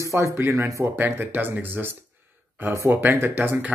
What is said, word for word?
five billion rand for a bank that doesn't exist, uh, for a bank that doesn't